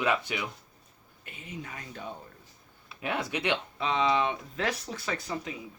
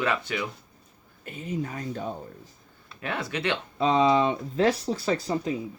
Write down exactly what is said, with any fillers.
without two. eighty-nine dollars. Yeah, it's a good deal. Uh, this looks like something